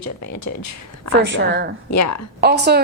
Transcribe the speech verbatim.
advantage. For sure. Yeah. Also,